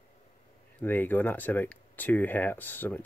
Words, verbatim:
There you go, and that's about two hertz, about